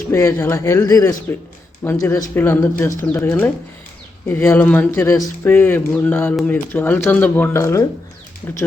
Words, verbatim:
చాలా healthy recipe. మంచి రెసిపీలు అందరూ చేస్తుంటారు కానీ ఇది చాలా మంచి రెసిపీ. బొండాలు మీకు అలసంద బొండాలు